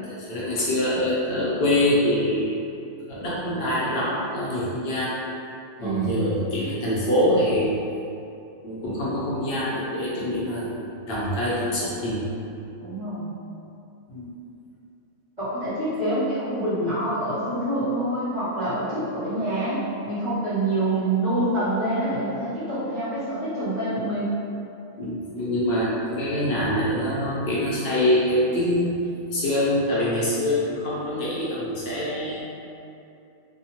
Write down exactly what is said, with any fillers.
Xưa đấy, ngày xưa ở ở quê thì ờ, đất nước ta nó rộng, có nhiều không gian, còn Ừm. giờ chuyển lên thành phố thì, ừm, cũng không có không gian để để cho những người trồng cây chăm sóc nhiều. Đúng rồi. Ừm. Cậu có thể thiết kế một cái khu vườn nhỏ ở sân thượng thôi, hoặc là ở trước cửa nhà ấy, mình không cần nhiều, mình nâng tầng lên á, mình có thể tiếp tục theo cái sở thích trồng cây của mình. Ừm, nhưng nhưng mà cái cái nhà này nó nó, kiểu, nó xây khép kín. Xưa tại vì ngày xưa cũng không có nghĩ là mình sẽ